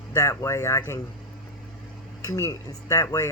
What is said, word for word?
That way I can commu- that way